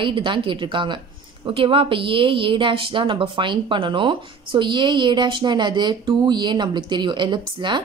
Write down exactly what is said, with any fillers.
side தான் கேட்டிருக்காங்க ஓகேவா அப்ப a a dash தான் நம்ம ஃபைண்ட் பண்ணனும் சோ a a dash னா என்னது two a நமக்கு தெரியும் எலிப்ஸ்ல